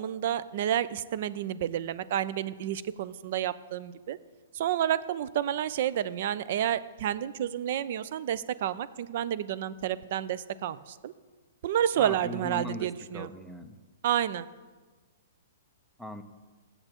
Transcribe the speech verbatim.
anlamında neler istemediğini belirlemek. Aynı benim ilişki konusunda yaptığım gibi. Son olarak da muhtemelen şey derim, yani eğer kendin çözümleyemiyorsan destek almak. Çünkü ben de bir dönem terapiden destek almıştım. Bunları Ha, en söylerdim azından herhalde diye destek düşünüyorum. aldın yani. Aynen. An